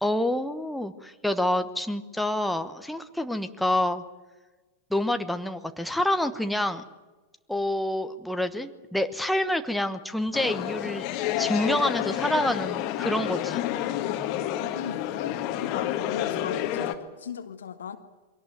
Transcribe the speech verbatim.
어. 야 나 진짜 생각해 보니까 너 말이 맞는 것 같아. 사람은 그냥 어 뭐라 하지? 내 삶을 그냥 존재의 이유를 증명하면서 살아가는 그런 거지. 진짜 그렇잖아. 난